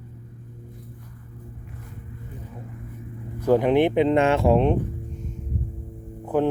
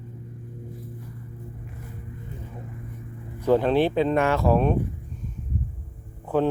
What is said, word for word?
ส่วนทางนี้เป็นนาของคน